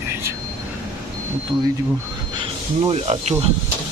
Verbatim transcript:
Вот увидим ноль, а то